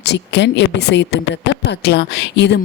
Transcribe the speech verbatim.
Chicken எப்படி செய்யுதுன்றத பார்க்கலாம். இது